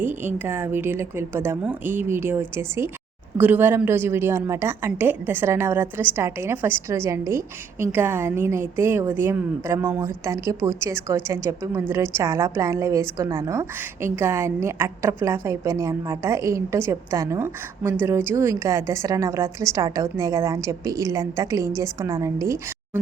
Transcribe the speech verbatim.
ఇంకా వీడియోలోకి వెళ్ళిపోదాము. ఈ వీడియో వచ్చేసి గురువారం రోజు వీడియో అనమాట. అంటే దసరా నవరాత్రులు స్టార్ట్ అయిన ఫస్ట్ రోజు అండి. ఇంకా నేనైతే ఉదయం బ్రహ్మ ముహూర్తానికి పూజ చేసుకోవచ్చు అని చెప్పి ముందు రోజు చాలా ప్లాన్లే వేసుకున్నాను. ఇంకా అన్నీ అట్టర్ ఫ్లాప్ అయిపోయినాయి అనమాట. ఏంటో చెప్తాను. ముందు రోజు ఇంకా దసరా నవరాత్రులు స్టార్ట్ అవుతున్నాయి కదా అని చెప్పి ఇల్లంతా క్లీన్ చేసుకున్నానండి.